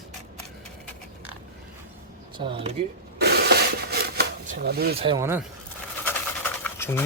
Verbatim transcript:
자, 여기 제가 늘 사용하는